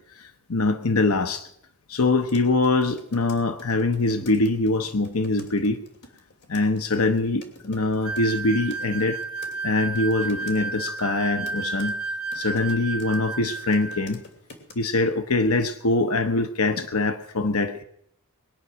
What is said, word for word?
now in the last. So he was now having his bidi, he was smoking his bidi, and suddenly now his bidi ended, and he was looking at the sky and ocean. Suddenly one of his friend came. He said, okay, let's go and we'll catch crab from that.